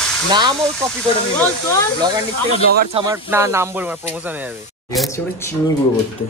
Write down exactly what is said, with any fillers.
নামও কপি করে নিল ব্লগার নিচ থেকে ব্লগার ছামার না নাম বলবো না প্রমোশন হয়ে যাবে ঠিক আছে ওটা চিনি গুঁড়ো করতে